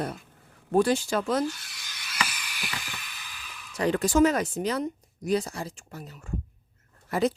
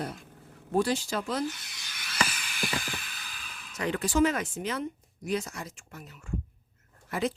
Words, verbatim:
모든 시접은 자 이렇게 소매가 있으면 위에서 아래쪽 방향으로 아래쪽